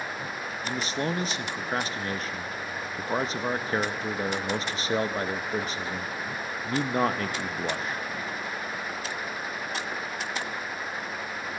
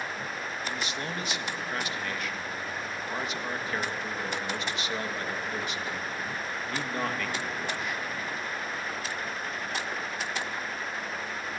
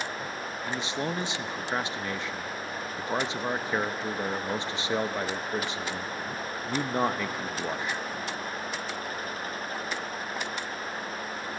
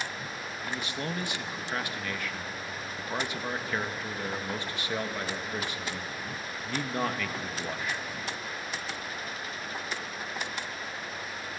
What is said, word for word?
In the slowness and procrastination, the parts of our character that are most assailed by their criticism need not make you blush.